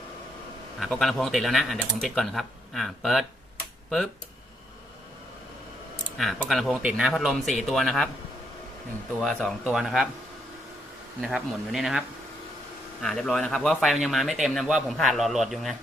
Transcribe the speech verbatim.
อ่าโปรแกรมลำโพงติดแล้วนะอ่าเดี๋ยวผมปิดก่อนครับอ่าเปิดปึ๊บอ่าโปรแกรมลำโพงติดนะพัดลมสี่ตัวนะครับหนึ่งตัวสองตัวนะครับนะครับหมุนอยู่นี่นะครับอ่าเรียบร้อยนะครับเพราะว่าไฟมันยังมาไม่เต็มนะเพราะว่าผมผ่านหลอดโหลดอยู่ไง